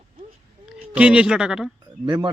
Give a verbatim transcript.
কে নিয়েছিল টাকাটা? মেম্বার